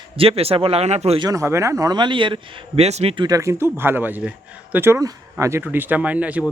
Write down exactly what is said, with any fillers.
যে প্রেসার বল লাগানোর প্রয়োজন হবে না। নর্মালি এর বেস মিড টুইটার কিন্তু ভালো বাজবে। তো চলুন আজ একটু ডিস্টার্ব মাইন্ডে আছি।